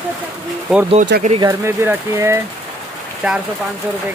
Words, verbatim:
और दो चक्री घर में भी रखी है चार सौ पाँच सौ रुपये